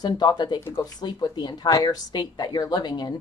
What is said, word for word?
and thought that they could go sleep with the entire state that you're living in.